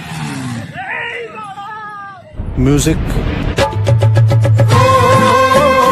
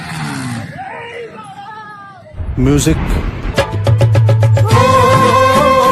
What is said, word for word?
Music